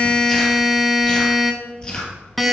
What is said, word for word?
(no speech)